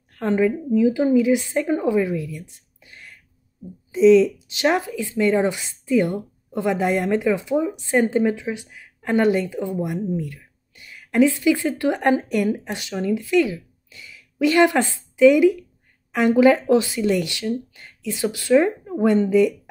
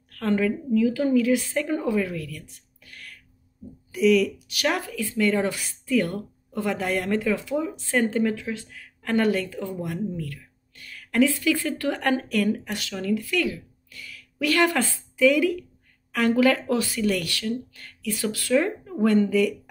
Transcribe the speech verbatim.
one hundred newton meters second over radians. The shaft is made out of steel of a diameter of four centimeters and a length of one meter, and is fixed to an end as shown in the figure. We have a steady angular oscillation is observed when the